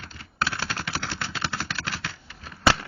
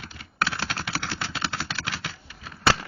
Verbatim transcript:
(no speech)